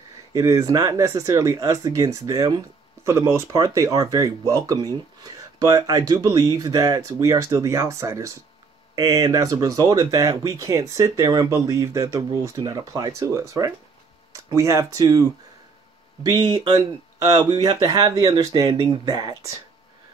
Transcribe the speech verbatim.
It is not necessarily us against them. For the most part, they are very welcoming. But I do believe that we are still the outsiders. And as a result of that, we can't sit there and believe that the rules do not apply to us, right? We have to be, un, uh, we have to have the understanding that